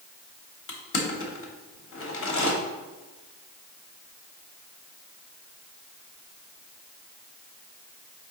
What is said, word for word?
(no speech)